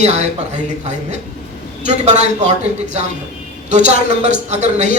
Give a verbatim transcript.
आए पढ़ाई लिखाई में, जो कि बड़ा इंपॉर्टेंट एग्जाम है। दो चार नंबर अगर नहीं